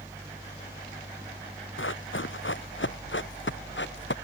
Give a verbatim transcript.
(no speech)